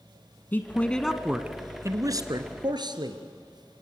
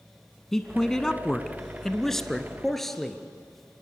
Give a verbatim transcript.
He pointed upward and whispered hoarsely,